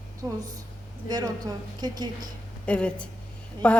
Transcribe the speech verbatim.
tuz, dereotu, kekik. Evet. Bahar